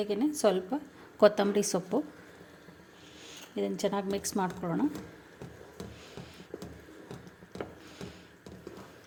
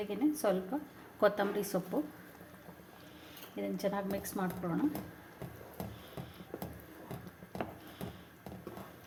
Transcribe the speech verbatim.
ಹಾಗೆಯೇ ಸ್ವಲ್ಪ ಕೊತ್ತಂಬರಿ ಸೊಪ್ಪು ಇದನ್ನು ಚೆನ್ನಾಗಿ ಮಿಕ್ಸ್ ಮಾಡ್ಕೊಳ್ಳೋಣ.